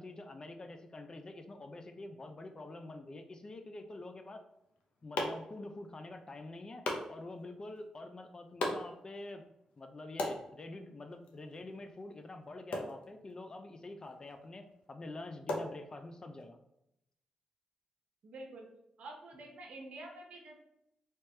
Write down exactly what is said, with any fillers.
जो अमेरिका जैसी कंट्रीज है इसमें ओबेसिटी एक बहुत बड़ी प्रॉब्लम बन गई है, इसलिए क्योंकि एक तो लोगों के पास मतलब फूड फूड खाने का टाइम नहीं है और वो बिल्कुल और मतलब वहाँ पे मतलब ये रेडी मतलब रेडीमेड फूड इतना बढ़ गया है वहाँ पे कि लोग अब इसे ही खाते हैं अपने अपने लंच डिनर ब्रेकफास्ट में सब जगह। बिल्कुल, आप देखना इंडिया में भी जैसे